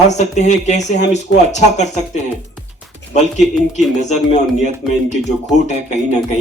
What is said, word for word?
कर सकते हैं, कैसे हम इसको अच्छा कर सकते हैं, बल्कि इनकी नजर में और नियत में इनकी जो खोट है कहीं ना कहीं